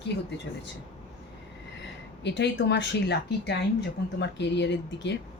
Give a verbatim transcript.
কি হতে চলেছে। এটাই তোমার সেই লাকি টাইম যখন তোমার কেরিয়ারের দিকে